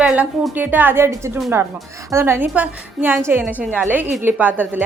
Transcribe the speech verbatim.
വെള്ളം കൂട്ടിയിട്ട് ആദ്യം അടിച്ചിട്ടുണ്ടായിരുന്നു. അതുകൊണ്ടാണ് ഇനിയിപ്പോൾ ഞാൻ ചെയ്യുന്നത് വെച്ച് കഴിഞ്ഞാൽ ഇഡ്ഡലി പാത്രത്തിൽ